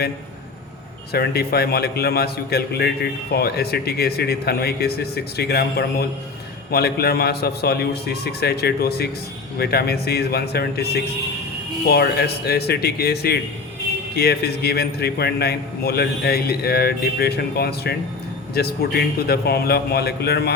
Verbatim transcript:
seventy-five molecular mass you calculated for acetic acid, ethanoic acid sixty gram per mole. Molecular mass of solutes is six H eight O six. Vitamin C is one seventy-six. For acetic acid, K F is given three point nine. Molar uh, uh, depression constant. Just put into the formula of molecular mass.